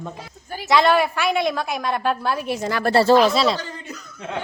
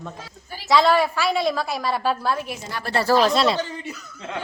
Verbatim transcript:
મકાઈ. ચાલો હવે ફાઇનલી મકાઈ મારા ભાગમાં આવી ગઈ છે ને આ બધા જોવો છે ને